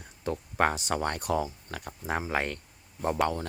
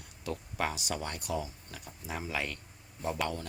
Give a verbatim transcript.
ตกปลาสวายคลองนะครับน้ำไหลเบาๆนะ